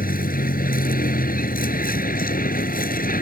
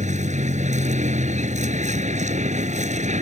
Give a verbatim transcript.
(no speech)